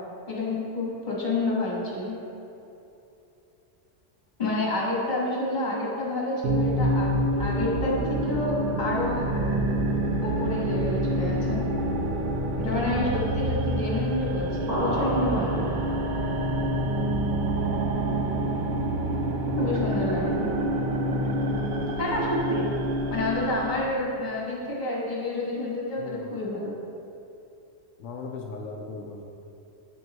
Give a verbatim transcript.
এটা কিন্তু খুব প্রচন্ড ভালো ছিল। মানে আগেরটা আমি শুনলাম আগেরটা ভালো ছিল, এটা আ- আগেরটার থেকেও আরো ওপরে লেভেলে চলে গেছে। এটা মানে আমি সত্যি সত্যি জেনুইনলি বলছি, প্রচন্ড ভালো, খুবই সুন্দর লাগে। হ্যাঁ না সত্যি, মানে অন্তত আমার আহ, দিক থেকে রিভিউ যদি শুনতে চাও তাহলে খুবই ভালো। আমারও বেশ ভালো লাগলো বই পড়ে।